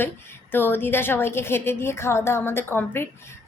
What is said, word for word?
তো দিদা সবাইকে খেতে দিয়ে খাওয়া দাওয়া আমাদের কমপ্লিট।